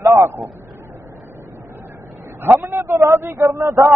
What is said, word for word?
लाख हो। हमने तो राजी करना था